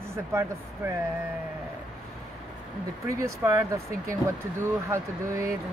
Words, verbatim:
This is a part of uh, the previous part of thinking what to do, how to do it.